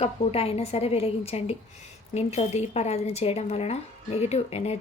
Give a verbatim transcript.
ఒక్క పూట అయినా సరే వెలిగించండి. ఇంట్లో దీపారాధన చేయడం వలన నెగిటివ్ ఎనర్జీ